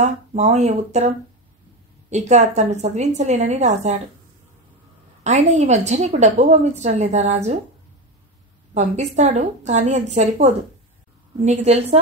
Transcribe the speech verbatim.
మామయ్య ఉత్తరం ఇక తను చదివించలేనని రాశాడు. ఆయన ఈ మధ్య నీకు డబ్బు పంపించడం లేదా రాజు? పంపిస్తాడు, కానీ అది సరిపోదు. నీకు తెలుసా